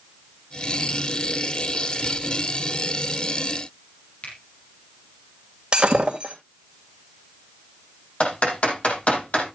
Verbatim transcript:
(no speech)